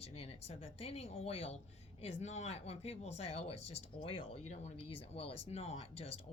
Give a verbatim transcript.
in it. So the thinning oil is not, when people say, oh, it's just oil, you don't want to be using it. Well, it's not just